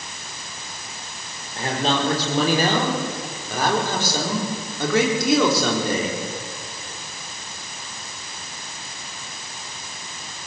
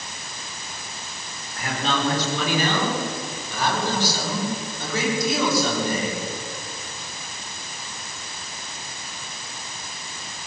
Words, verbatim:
I have not much money now, but I will have some, a great deal someday.